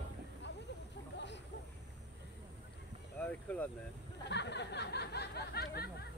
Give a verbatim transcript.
아이, 큰일 났네.